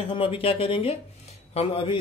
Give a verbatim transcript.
हम अभी क्या करेंगे, हम अभी